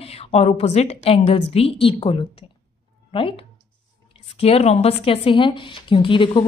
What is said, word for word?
और opposite angles भी equal होते हैं, राइट। स्क्वायर रोम्बस कैसे है, क्योंकि देखो